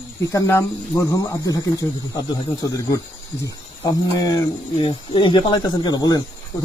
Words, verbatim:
পিতার নাম মরহুম আব্দুল হাকিম চৌধুরী। আব্দুল হাকিম চৌধুরী, গুড। জি, আপনি এই যে পালাইতেছেন কেন বলেন?